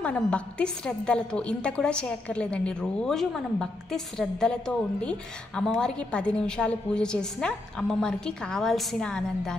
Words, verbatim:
మనం భక్తి శ్రద్ధలతో, ఇంత కూడా చేయక్కర్లేదండి, రోజు మనం భక్తి శ్రద్ధలతో ఉండి అమ్మవారికి పది నిమిషాలు పూజ చేసిన అమ్మవారికి కావాల్సిన ఆనందాన్ని